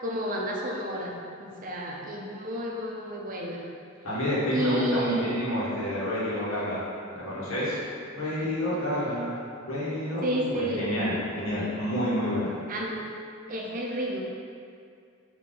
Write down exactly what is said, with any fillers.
como banda sonora, o sea, y es muy, muy, muy buena. A mí de Queen me gusta Y muchísimo este Radio Gaga. ¿La conoces? Radio Gaga, Radio. sí, Uy, sí, genial, genial, muy, muy buena. am- es el ritmo.